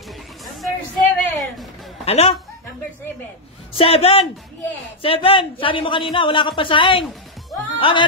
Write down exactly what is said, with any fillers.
Number seven. Ano? Number seven. Seven? Yes. Seven? Yes. Sabi mo kanina, wala ka pa saing. Wow. Ah,